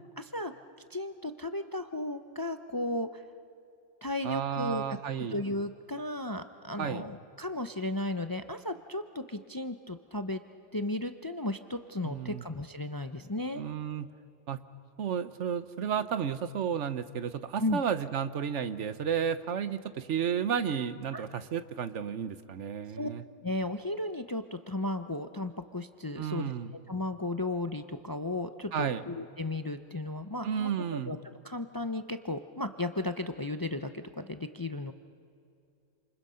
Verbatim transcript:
朝きちんと食べた方が、こう、体力がああ、はつくとい。いうか、あはい。の、かもしれないので、朝ちょっときちんと食べてみるっていうのも一つの手うん。かもしれないですうーね。ん、ま、そう、それそれは多分良さそうなんですけど、ちょっとうん。朝は時間取れないんで、それ代わりにちょっと昼間になんとか足してって感じでもいいんですかそうね。ね、お昼にちょっと卵、タンパク質、うーそうですね、ん。卵料理とかをちょっとはい。入れてみるっていうのは、まうーあ、ま、卵はちょっん。と簡単に結構、ま、焼くだけとか茹でるだけとかでできるの